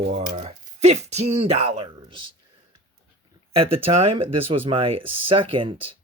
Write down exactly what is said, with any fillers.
for fifteen dollars. At the time, this was my second